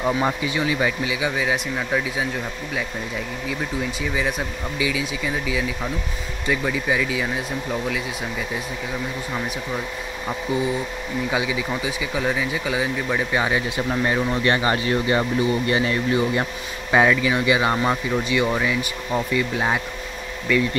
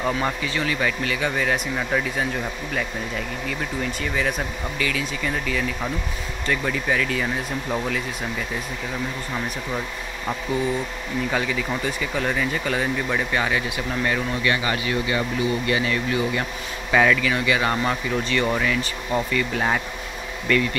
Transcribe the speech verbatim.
माफ़ कीजिए only white मिलेगा, वेर ऐसे नटर डिज़ाइन जो है आपको ब्लैक मिल जाएगी। ये भी टू इंची है, वेर ऐसा अब डेढ़ इंची के अंदर डिज़ाइन दिखा दूँ तो एक बड़ी प्यारी डिज़ाइन है, जैसे हम फ्लावर लेस जैसे हम कहते हैं। जैसे कि अगर मैं इसको सामने से थोड़ा आपको निकाल के दिखाऊँ तो इसके कलर रेंज है, कलर रेंज भी बड़े प्यारे है। जैसे अपना मैरून हो गया, गाजी हो गया, ब्लू हो गया, नेवी ब्लू हो गया, पैरेट ग्रीन हो गया, रामा, फिरोजी, ऑरेंज, कॉफ़ी, ब्लैक, बेबी